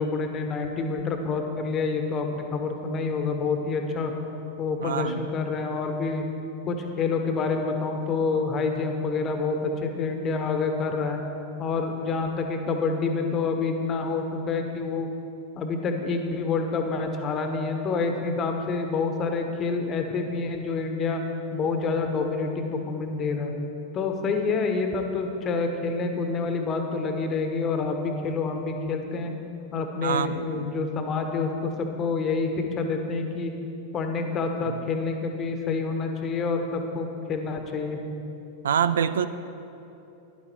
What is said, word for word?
घोड़े ने ninety metre cross कर लिया, ये तो आपने खबर सुना ही होगा। बहुत ही अच्छा वो हाँ। प्रदर्शन कर रहे हैं। और भी कुछ खेलों के बारे में बताऊं तो हाई जंप वगैरह बहुत अच्छे से इंडिया आगे कर रहा है। और जहाँ तक कि कबड्डी में तो अभी इतना हो चुका है कि वो अभी तक एक भी वर्ल्ड कप मैच हारा नहीं है। तो इस हिसाब से बहुत सारे खेल ऐसे भी हैं जो इंडिया बहुत ज़्यादा डोमिनेटिंग परफॉर्मेंस दे रहा है। तो सही है, ये सब तो च- खेलने कूदने वाली बात तो लगी रहेगी। और आप भी खेलो, हम भी खेलते हैं। और अपने हाँ। जो समाज है उसको सबको यही शिक्षा देते हैं कि पढ़ने के साथ साथ खेलने का भी सही होना चाहिए और सबको खेलना चाहिए। हाँ बिल्कुल।